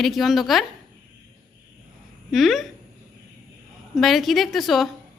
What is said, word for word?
এটা কি অন্ধকার? হুম, বাইরে কি দেখতেছো?